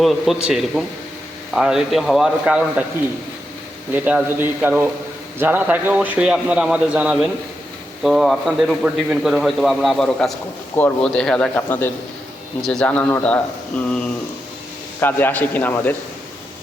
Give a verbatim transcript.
হচ্ছে এরকম। আর এটা হওয়ার কারণটা কি, এটা যদি কারো জানা থাকে অবশ্যই আপনারা আমাদের জানাবেন। তো আপনাদের উপর ডিপেন্ড করে হয়তো আমরা আবারও কাজ করব, দেখা যাক আপনাদের যে জানানোটা কাজে আসে কিনা আমাদের।